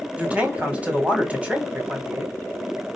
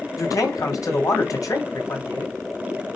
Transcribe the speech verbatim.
Your tank comes to the water to drink frequently.